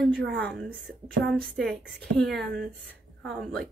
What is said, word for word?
And drums, drumsticks, cans, um, like